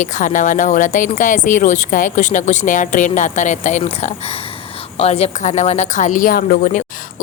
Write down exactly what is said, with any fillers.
खाना वाना हो रहा था। इनका ऐसे ही रोज़ का है, कुछ ना कुछ नया ट्रेंड आता रहता है इनका। और जब खाना वाना खा लिया हम लोगों ने,